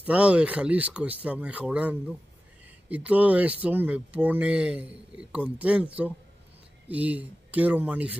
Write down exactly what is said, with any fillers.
El estado de Jalisco está mejorando y todo esto me pone contento y quiero manifestar